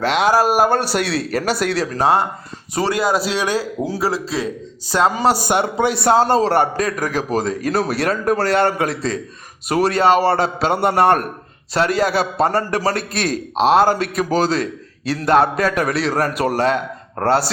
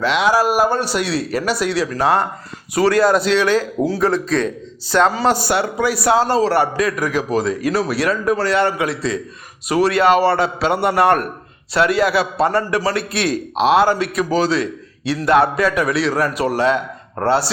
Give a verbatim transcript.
வேற லெவல் செய்தி. என்ன செய்தி அப்படின்னா, சூர்யா ரசிகர்களே, உங்களுக்கு செம்ம சர்ப்ரைஸான ஒரு அப்டேட் இருக்க போகுது. இன்னும் இரண்டு மணி நேரம் கழித்து சூர்யாவோட பிறந்த நாள் சரியாக பன்னெண்டு மணிக்கு ஆரம்பிக்கும் போது இந்த அப்டேட்டை வெளியிடுறேன்னு சொல்ல ரசி